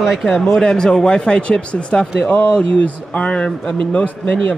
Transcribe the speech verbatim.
Like uh, modems or Wi-Fi chips and stuff, they all use ARM. I mean, most, many of